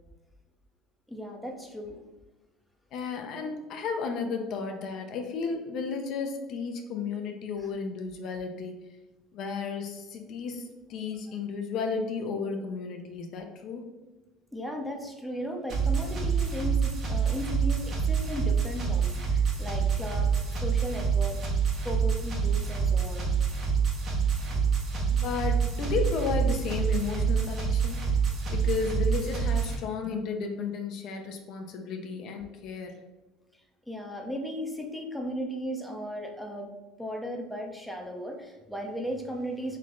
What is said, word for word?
Yeah, that's true. Uh, and I have another thought that I feel villages teach community over individuality, where cities teach individuality over community. Is that true? Yeah, that's true, you know, but commodities in, uh, in cities exist in different forms, like clubs, social networks, co-working groups, and so on. But do they provide the same emotional connection? Because villages have strong interdependence, shared responsibility, and care. Yeah, maybe city communities are uh, broader but shallower, while village communities